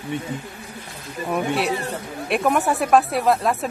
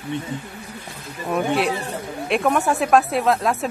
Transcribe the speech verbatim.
Ok. Et comment ça s'est passé la semaine?